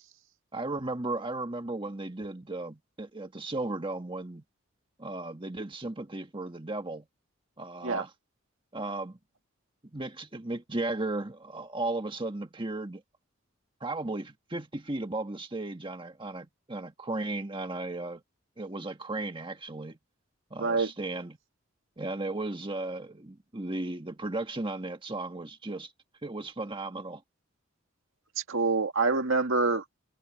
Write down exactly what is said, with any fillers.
I remember I remember when they did uh, at the Silverdome when uh, they did Sympathy for the Devil. Uh, yeah. Uh, Mick, Mick Jagger uh, all of a sudden appeared probably fifty feet above the stage on a on a on a crane on a uh, it was a crane actually uh, right. stand, and it was uh, the the production on that song was just it was phenomenal. It's cool. I remember